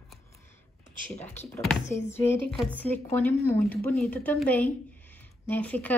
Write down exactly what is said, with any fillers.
Vou tirar aqui pra vocês verem que a de silicone é muito bonita também, né? Fica